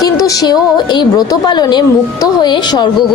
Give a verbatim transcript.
কিন্তু সেও এই ব্রত পালনে মুক্ত হয়ে স্বর্গ